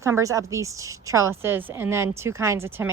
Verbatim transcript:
cucumbers up these trellises, and then two kinds of tomatoes.